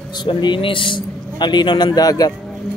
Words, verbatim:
So, ang linis. Ang linaw ng dagat.